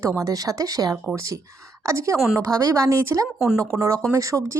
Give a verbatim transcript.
তোমাদের সাথে শেয়ার করছি। আজকে অন্যভাবেই বানিয়েছিলাম, অন্য কোনো রকমের সবজি।